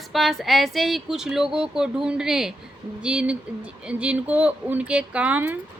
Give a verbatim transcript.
आसपास ऐसे ही कुछ लोगों को ढूंढने जिन जिनको उनके काम